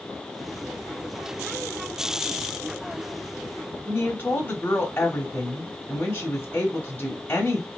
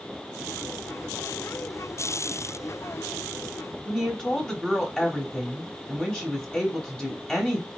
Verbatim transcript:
He had told the girl everything, and when she was able to do anything,